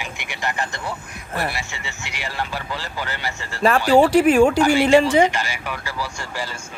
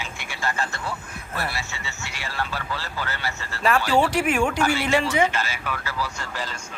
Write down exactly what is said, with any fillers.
থেকে টাকা দেব, ওই মেসেজের সিরিয়াল নাম্বার বলে পরের মেসেজে না আপনি ওটিপি ওটিপি নিলেন যে তার অ্যাকাউন্টে বলছে ব্যালেন্স